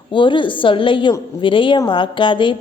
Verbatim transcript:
ஒரு சொல்லையும் விரயமாக்காதே